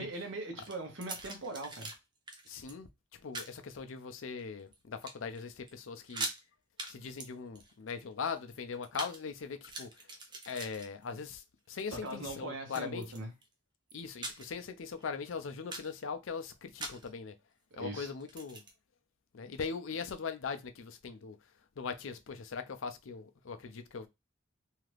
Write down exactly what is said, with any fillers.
Ele é meio, tipo, é um filme atemporal, cara. Sim, tipo, essa questão de você, da faculdade, às vezes tem pessoas que se dizem de um, né, de um lado, defender uma causa, e daí você vê que, tipo, é, às vezes, sem essa intenção, claramente, luta, né? Isso, e tipo, sem essa intenção, claramente, elas ajudam a financiar o que elas criticam também, né? É uma Isso. coisa muito... Né? E daí, e essa dualidade, né, que você tem do, do Matias, poxa, será que eu faço que eu, eu acredito que eu